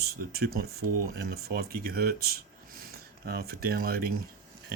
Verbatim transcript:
the two point four and the five gigahertz uh, for downloading